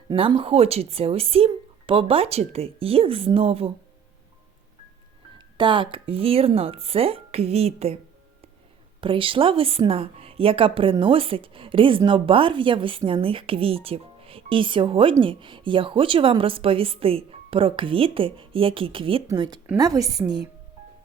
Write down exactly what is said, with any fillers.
Нам хочеться усім побачити їх знову. Так, вірно, це квіти. Прийшла весна, яка приносить різнобарв'я весняних квітів. І сьогодні я хочу вам розповісти про квіти, які квітнуть навесні.